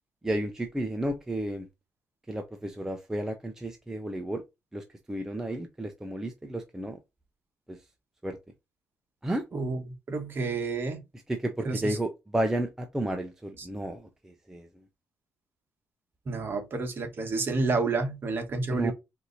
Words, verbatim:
Y hay un chico y dije, no, que, que la profesora fue a la cancha es que de voleibol, los que estuvieron ahí, que les tomó lista y los que no, pues suerte. ¿Ah? Uh, creo que... Es que, que Pero porque ella si, dijo, vayan a tomar el sol. No, ¿qué es eso? no, pero si la clase es en el aula, no en la cancha de No, voleibol.